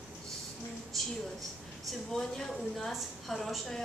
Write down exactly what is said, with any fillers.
случилось. Сегодня у нас хорошая